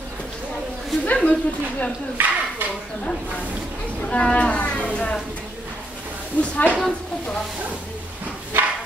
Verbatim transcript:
Tu veux me que tu veux un peu? Ah, ja. Muss halt uns Foto